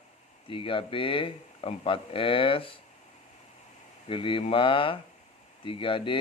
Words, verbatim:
tiga B, empat S, kelima, tiga D,